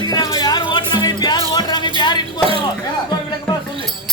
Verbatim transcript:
யார் ஓட்டுறாங்க இப்ப யார் ஓட்டுறாங்க இப்ப யார் இட்டு போறோம் சொல்லு